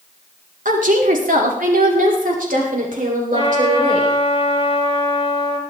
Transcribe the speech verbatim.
Of Jane herself, I know of no such definite tale of love to relate.